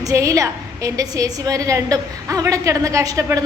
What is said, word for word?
ജയിലാ. എൻ്റെ ചേച്ചിമാർ രണ്ടും അവിടെ കിടന്ന് കഷ്ടപ്പെടുന്നു.